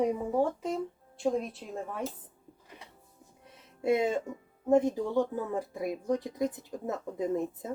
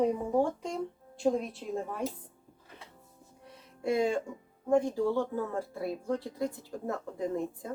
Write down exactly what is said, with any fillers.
Молоти, чоловічий Левайс. На відео лот номер три, в лоті тридцять одна одиниця.